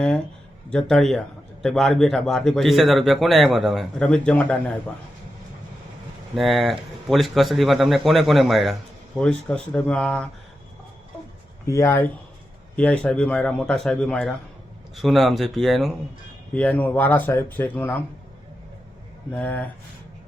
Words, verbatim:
જતા રહ્યા તે બહાર બેઠા બહારથી પછી ત્રીસ હજાર રૂપિયા કોને આપ્યા તમે? રમેશ જમાદારને આપ્યા. ને પોલીસ કસ્ટડીમાં તમને કોને કોને માર્યા? પોલીસ કસ્ટડીમાં પીઆઈ પીઆઈ સાહેબે માર્યા, મોટા સાહેબે માર્યા. શું નામ છે પીઆઈનું? પીઆઈનું વારા સાહેબ છે એકનું નામ. ને